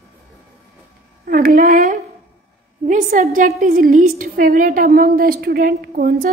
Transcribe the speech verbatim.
अगला है which subject is least favourite among the student. कौन सा